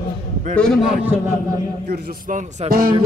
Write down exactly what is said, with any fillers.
Benim Gürcistan səfiri